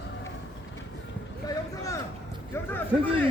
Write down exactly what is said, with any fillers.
자, 영상아, 영상아.